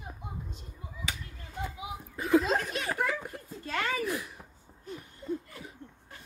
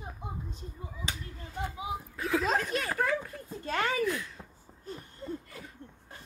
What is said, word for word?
Oh, this is what ugly